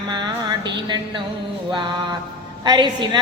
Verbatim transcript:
ಮಾಡಿನಣ್ಣವ್ವ ಅರಿಸಿನ